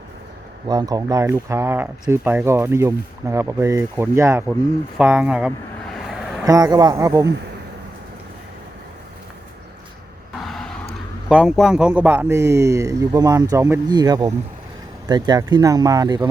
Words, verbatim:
วางของได้ลูกค้าซื้อไปก็นิยมนะครับเอาไปขนหญ้าขนฟางนะครับขนาดกระบะครับผมความกว้างของกระบะนี่อยู่ประมาณสองเมตรยี่ครับผมแต่จากที่นั่งมานี่ประมาณ